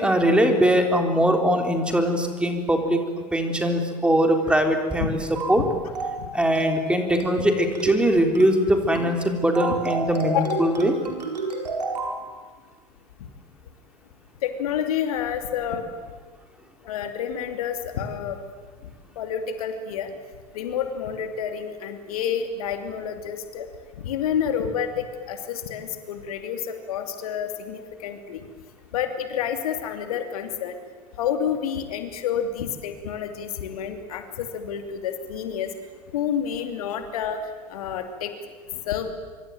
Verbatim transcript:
Uh, rely ba- uh, more on insurance scheme, public pensions, or private family support? And can technology actually reduce the financial burden in the meaningful way? Technology has uh, uh, tremendous uh, political here, remote monitoring and A I diagnologist, even a robotic assistance could reduce the cost uh, significantly. But it raises another concern. How do we ensure these technologies remain accessible to the seniors who may not uh, uh, tech serve